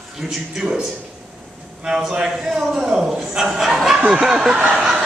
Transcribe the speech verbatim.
Would you do it? And I was like, hell no.